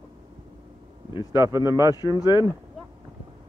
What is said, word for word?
You stuffing the mushrooms in?